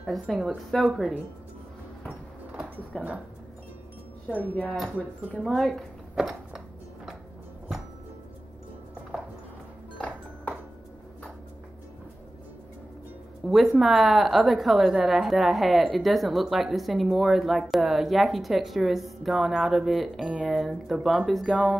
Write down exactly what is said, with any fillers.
I just think it looks so pretty. Just gonna show you guys what it's looking like. With my other color that I that I had, it doesn't look like this anymore. Like the yaki texture is gone out of it and the bump is gone.